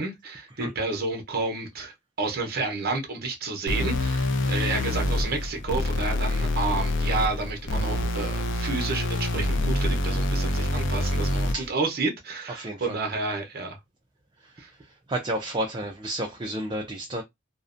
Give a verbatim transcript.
Die Person kommt aus einem fernen Land, um dich zu sehen. Äh, er hat gesagt aus Mexiko, von daher dann, ähm, ja, da möchte man auch äh, physisch entsprechend gut für die Person ein bisschen sich anpassen, dass man auch gut aussieht. Auf jeden Von Fall. daher, ja. Hat ja auch Vorteile, bist ja auch gesünder, dies, das.